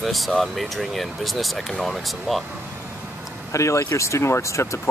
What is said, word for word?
This uh, majoring in business, economics, and law. How do you like your StudentWorks trip to Portland?